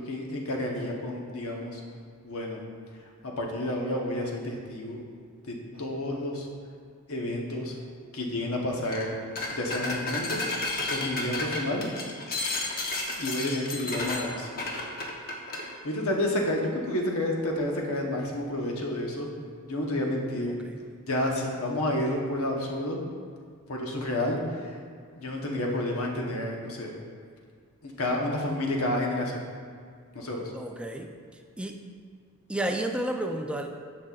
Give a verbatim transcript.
¿Qué encargaría con, digamos, bueno, a partir de ahora voy a ser testigo de todos los eventos que lleguen a pasar, ya sea en el mundo o en mi vida personal, y voy a decir, digamos, voy a tratar de sacar, yo creo que voy a tratar, tratar de sacar el máximo provecho de eso. Yo no te voy a mentir, okay. Ya si vamos a verlo por lo absurdo, por lo surreal, yo no tendría problema en tener, no sé, cada una familia, cada generación. No sé vos. Ok. Y, y ahí entra la pregunta,